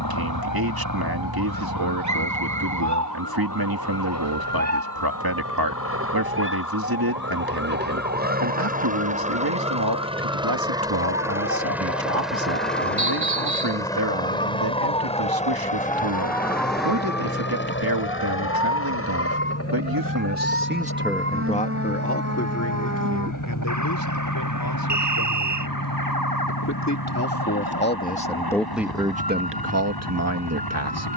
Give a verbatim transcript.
came, the aged man gave his oracles with goodwill, and freed many from their woes by his prophetic art, wherefore they visited and tended him. And afterwards they raised him up to the blessed twelve on the sea beach opposite, and laid offerings thereon, and then entered them swish with toward. Nor did they forget to bear with them a trembling dove, but Euphemus seized her and brought her all quivering with fear, and they loosed the twin apostles from the land. They quickly tell forth all this, and boldly urge them to call to mind their task.